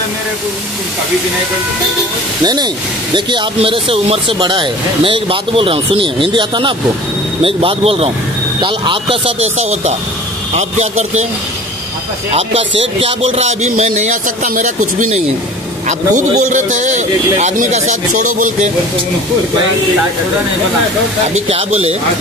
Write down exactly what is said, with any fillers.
मेरे को कभी भी नहीं कर। नहीं नहीं देखिए, आप मेरे से उम्र से बड़ा है, मैं एक बात बोल रहा हूँ, सुनिए, हिंदी आता ना आपको, मैं एक बात बोल रहा हूँ, कल आपका साथ ऐसा होता आप क्या करते हैं? आपका सेठ क्या बोल रहा है अभी, मैं नहीं आ सकता, मेरा कुछ भी नहीं है, आप खुद बोल रहे थे आदमी का साथ छोड़ो बोल के, अभी क्या बोले?